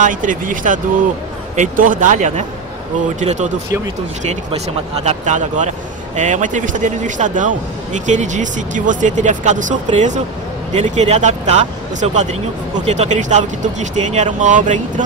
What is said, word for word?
A entrevista do Heitor Dália, né? O diretor do filme de Tungstênio, que vai ser uma, adaptado agora. É uma entrevista dele no Estadão, em que ele disse que você teria ficado surpreso dele querer adaptar o seu quadrinho, porque tu acreditava que Tungstênio era uma obra intransponível.